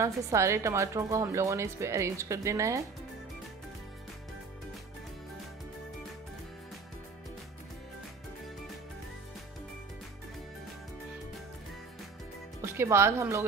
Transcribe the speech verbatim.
यहाँ से सारे टमाटरों को हम लोगों ने इस पे अरेंज कर देना है। उसके बाद हम लोग